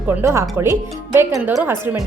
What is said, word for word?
ಕೊಂಡು ಹಾಕೊಳ್ಳಿ. ಬೇಕಂದವರು ಹಸಿರು ಮೆಣಸಿನ